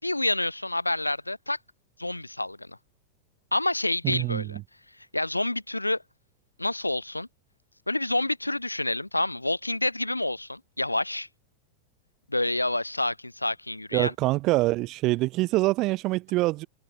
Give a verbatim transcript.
Bir uyanıyorsun haberlerde tak zombi salgını. Ama şey değil hmm. böyle. Ya zombi türü nasıl olsun? Böyle bir zombi türü düşünelim, tamam mı? Walking Dead gibi mi olsun? Yavaş. Böyle yavaş, sakin sakin yürüyor. Ya kanka şeydeki ise zaten yaşama ihtimali